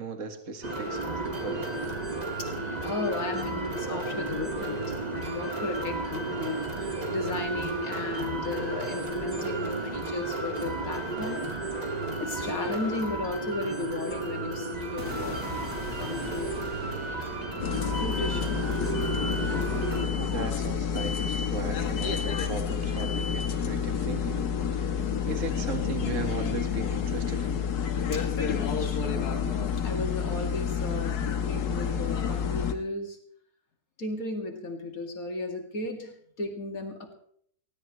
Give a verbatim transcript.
know the specifics of the project. Oh, I'm in software development. I work for a tech company designing and uh, implementing new features for the platform. It's challenging but also very rewarding when you see your work come to fruition. That sounds like collaborative problem solving and creative thinking. Is it something you have always been interested in? Very much. I was always uh, playing with uh, computers, tinkering with computers, sorry, as a kid, taking them up